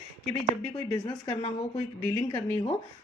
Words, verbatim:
कि भाई जब भी कोई बिज़नेस करना हो, कोई डीलिंग करनी हो